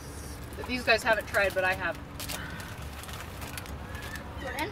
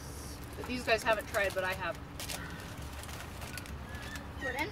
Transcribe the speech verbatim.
that these guys haven't tried, but I have. Jordan?